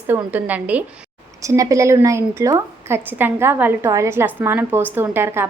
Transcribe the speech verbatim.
ఉంటుందండి. చిన్నపిల్లలు ఉన్న ఇంట్లో ఖచ్చితంగా వాళ్ళు టాయిలెట్లు అస్తమానం పోస్తూ ఉంటారు కాబట్టి